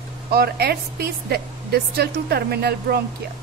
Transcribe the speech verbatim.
or add space distal to terminal bronchia.